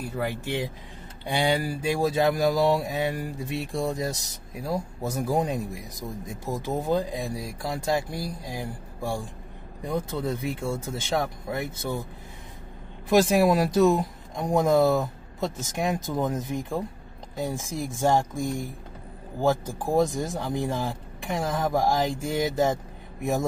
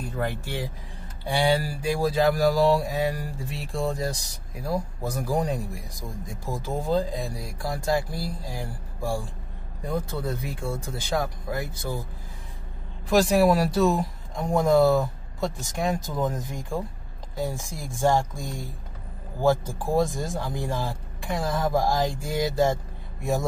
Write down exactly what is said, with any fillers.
right there. And they were driving along, and the vehicle just, you know, wasn't going anywhere. So they pulled over and they contacted me, and well, you know, told the vehicle to the shop, right? So first thing I want to do, I'm going to put the scan tool on this vehicle and see exactly what the cause is. I mean, I kind of have an idea that we are looking